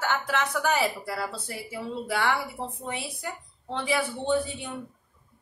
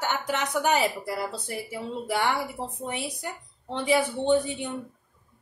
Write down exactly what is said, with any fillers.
a traça da época, era você ter um lugar de confluência onde as ruas iriam